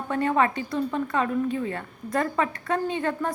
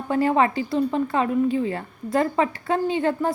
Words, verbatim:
आपण या वाटीतून पण काढून घेऊया. जर पटकन निघत नसेल